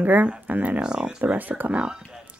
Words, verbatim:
and then it'll, the rest will come out.